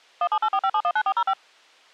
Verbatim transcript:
(no speech)